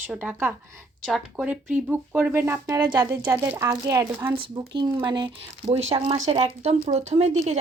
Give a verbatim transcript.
পাঁচশো টাকা। চট করে প্রি বুক করবেন আপনারা, যাদের যাদের আগে অ্যাডভান্স বুকিং, মানে বৈশাখ মাসের একদম প্রথমের দিকে